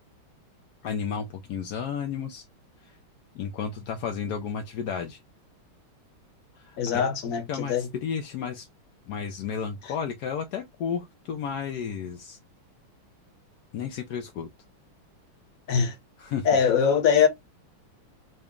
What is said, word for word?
animar um pouquinho os ânimos, enquanto está fazendo alguma atividade. Exato, né? Fica mais daí... triste, mais, mais melancólica, eu até curto, mas nem sempre eu escuto. É, eu daí